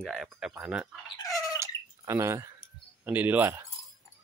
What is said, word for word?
nggak ep-ep Hana Ana Andi di luar.